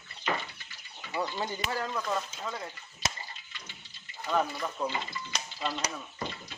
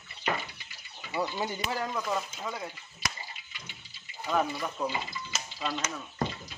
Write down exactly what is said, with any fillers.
Oh, mandi di mana? Anu bakal, apa lagi? Alam, bakal, alam mana?